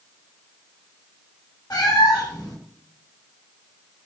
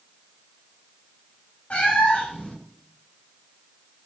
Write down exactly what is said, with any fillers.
(no speech)